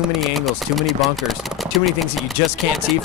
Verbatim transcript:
Too many angles, too many bunkers, too many things that you just can't see